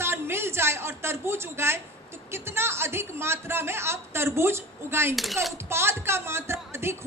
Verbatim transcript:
किसान मिल जाए और तरबूज उगाए तो कितना अधिक मात्रा में आप तरबूज उगाएंगे, उत्पाद का मात्रा अधिक